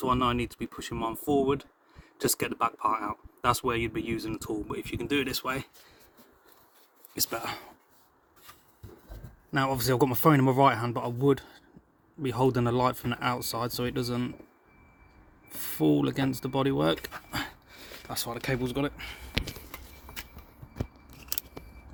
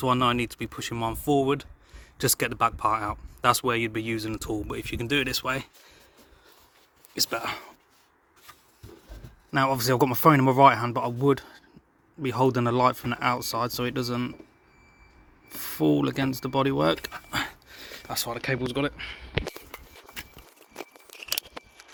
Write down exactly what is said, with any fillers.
So I know I need to be pushing mine forward, just get the back part out. That's where you'd be using the tool, but if you can do it this way, it's better. Now obviously I've got my phone in my right hand, but I would be holding the light from the outside so it doesn't fall against the bodywork. That's why the cable's got it.